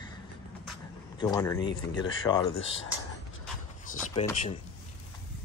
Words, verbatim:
go underneath and get a shot of this suspension.